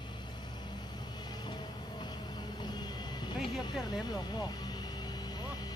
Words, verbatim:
Cái hiệp tiện nếm lỏng ngon.